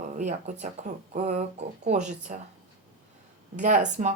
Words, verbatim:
як оця кожиця для смаку.